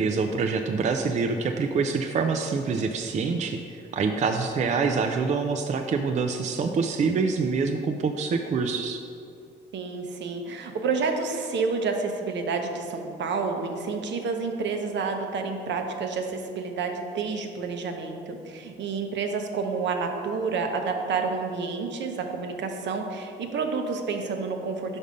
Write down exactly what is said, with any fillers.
o projeto brasileiro que aplicou isso de forma simples e eficiente, aí casos reais ajudam a mostrar que as mudanças são possíveis mesmo com poucos recursos. Sim, sim. O projeto Selo de Acessibilidade de São Paulo incentiva as empresas a adotarem práticas de acessibilidade desde o planejamento. E empresas como a Natura adaptaram ambientes, a comunicação e produtos pensando no conforto